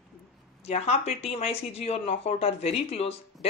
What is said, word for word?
यहाँ पे team ICG और नॉकआउट आर वेरी क्लोज.